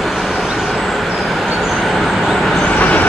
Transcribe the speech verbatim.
(no speech)